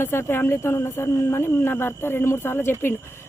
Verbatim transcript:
Sir ఫ్యామిలీతో ఉన్నా sir అని నా భర్త రెండు మూడు సార్లు చెప్పిండు.